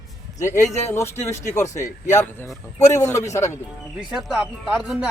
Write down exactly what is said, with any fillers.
যে এই যে নষ্টি বৃষ্টি করছে ইয়ার পরিপূর্ণ বিচার আমি দেব। বিচার তো আপনি তার জন্য